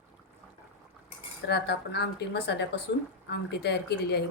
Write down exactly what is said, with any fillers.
तर आता आपण आमटी मसाल्यापासून आमटी तयार केलेली आहे.